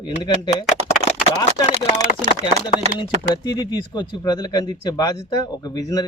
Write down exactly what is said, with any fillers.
ఎందుకంటే రాష్ట్రానికి రావాల్సిన కేంద్ర నిధుల నుంచి ప్రతిదీ తీసుకొచ్చి ప్రజలకు అందించే బాధ్యత ఒక విజనరీ